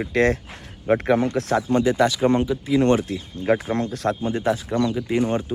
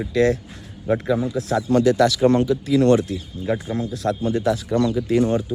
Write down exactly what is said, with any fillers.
पट्टी आहे गट क्रमांक सातमध्ये तास क्रमांक तीन वरती गट क्रमांक सातमध्ये तास क्रमांक तीन वरती